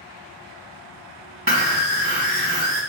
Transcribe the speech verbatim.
(no speech)